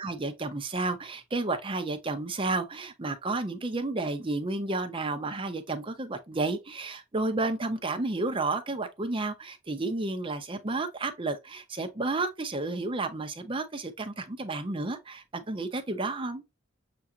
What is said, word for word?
hai vợ chồng sao, kế hoạch hai vợ chồng sao, mà có những cái vấn đề gì, nguyên do nào mà hai vợ chồng có kế hoạch vậy. Đôi bên thông cảm hiểu rõ kế hoạch của nhau thì dĩ nhiên là sẽ bớt áp lực, sẽ bớt cái sự hiểu lầm, mà sẽ bớt cái sự căng thẳng cho bạn nữa. Bạn có nghĩ tới điều đó hông?